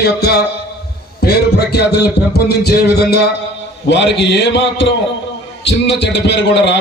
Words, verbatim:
యొక్క పేరు ప్రఖ్యాతులను పెంపొందించే విధంగా వారికి ఏమాత్రం చిన్న చెడ్డ పేరు కూడా రా